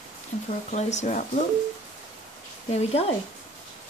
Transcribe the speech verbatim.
And for a closer up look, there we go.